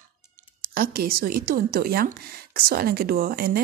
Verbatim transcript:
Okey, so itu untuk yang soalan kedua. And then